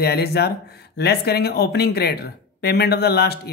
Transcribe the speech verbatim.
बयालीस हजार। लेस करेंगे opening creditor, payment of the last year,